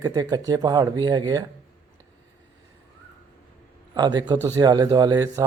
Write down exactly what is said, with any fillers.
ਕਿਤੇ ਕੱਚੇ ਪਹਾੜ ਵੀ ਹੈਗੇ ਆ। ਆ ਦੇਖੋ ਤੁਸੀਂ ਆਲੇ ਦੁਆਲੇ